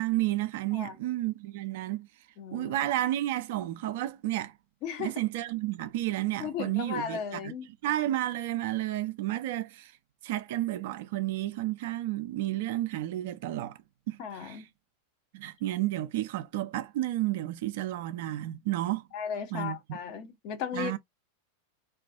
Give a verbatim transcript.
างมีนะคะเนี่ยอืมประมาณนั้นอือุ้ยว่าแล้มวนี่ไงส่งเขาก็เนี่ย messenger มาหาพี่แล้วเนี่ยมือถือก็คนที่อยู่มาเลอเมริกายใช่มาเลยมาเลยสามารถจะแชทกันบ่อยๆคนนี้ค่อนข้างมีเรื่องหารือกันตลอดค่ะงั้นเดี๋ยวพี่ขอตัวแป๊บหนึ่งเดี๋ยวที่จะรอนานเนาะได้เลยค่ะวันไม่ต้องรีบได้